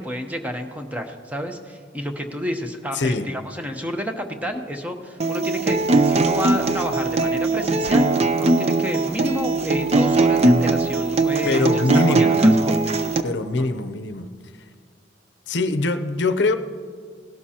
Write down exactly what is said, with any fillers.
pueden llegar a encontrar, ¿sabes? Y lo que tú dices, a- eh, Sí, digamos en el sur de la capital, eso uno tiene que, si uno va a trabajar de manera presencial, uno tiene que mínimo eh, dos horas de antelación, eh, pero ya estar cogiendo mínimo, transporte. pero mínimo, mínimo. Sí, yo, yo creo.